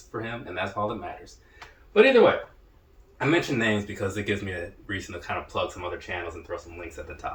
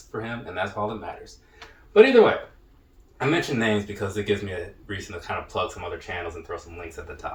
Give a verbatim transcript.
for him, and that's all that matters. But either way, I mention names because it gives me a reason to kind of plug some other channels and throw some links at the top.